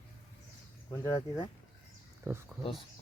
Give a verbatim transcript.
कोणत्या जातीचा? टस्को.